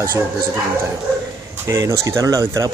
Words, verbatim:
Señor presidente comunitario, eh, nos quitaron la entrada